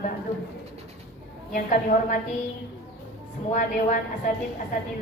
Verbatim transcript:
Yang kami hormati semua Dewan Asatidz Asatidz